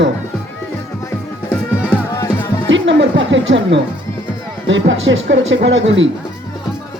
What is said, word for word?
তিন নম্বর পাকের জন্য দুই পাক শেষ করেছে ঘোড়াগুলি।